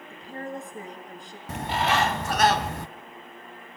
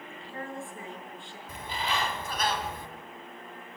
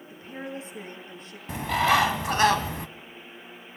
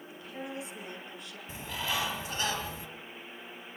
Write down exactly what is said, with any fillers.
You're listening on Ship. Hello.